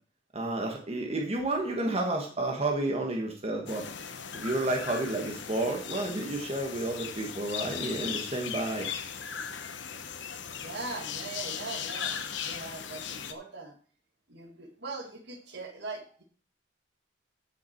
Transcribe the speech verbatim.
Uh, i- if you want, you can have a, a hobby only yourself. But if you don't like hobby like sport, well, you, you share with other people, right? Yeah, in the same vibe. Yeah, yeah, yeah, yeah, yeah, yeah. That's important. You could, well, you could share like